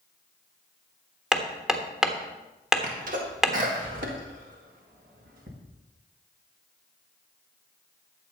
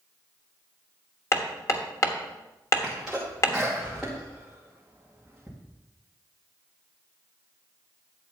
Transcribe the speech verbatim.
(no speech)